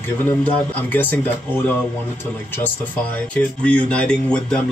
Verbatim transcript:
Given him that, I'm guessing that Oda wanted to like justify Kid reuniting with them